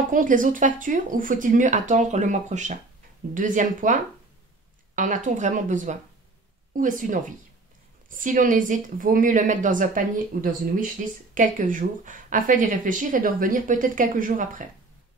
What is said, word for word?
en compte les autres factures ou faut-il mieux attendre le mois prochain? Deuxième point, en a-t-on vraiment besoin? Ou est-ce une envie? Si l'on hésite, vaut mieux le mettre dans un panier ou dans une wishlist quelques jours afin d'y réfléchir et de revenir peut-être quelques jours après.